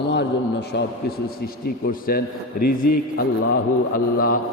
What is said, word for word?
আমার জন্য সব কিছু সৃষ্টি করছেন। রিজিক আল্লাহু আল্লাহ।